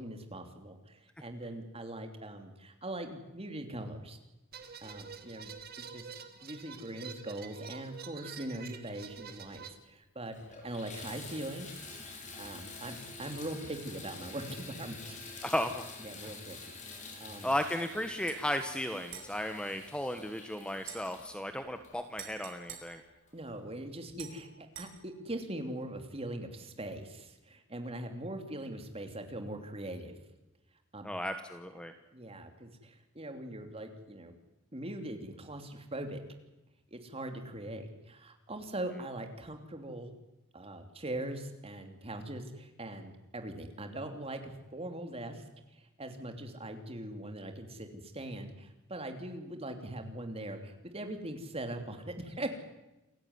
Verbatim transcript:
as possible. And then I like um, I like muted colors. Uh, you know, it's just usually greens, golds, and of course, you know, your beige and your whites. But and I like high ceilings. Um, I'm I'm real picky about my work environment. Oh. Yeah, real picky. Um, well, I can appreciate high ceilings. I am a tall individual myself, so I don't want to bump my head on anything. No, it just it, it gives me more of a feeling of space, and when I have more feeling of space, I feel more creative. Um, oh, absolutely. Yeah, because you know when you're like you know muted and claustrophobic, it's hard to create. Also, I like comfortable uh, chairs and couches and everything. I don't like a formal desk as much as I do one that I can sit and stand, but I do would like to have one there with everything set up on it.